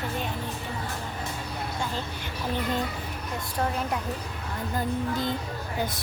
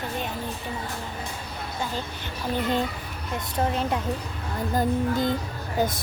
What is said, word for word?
आणि इथे माझं आहे आणि हे रेस्टॉरंट आहे नंदी रेस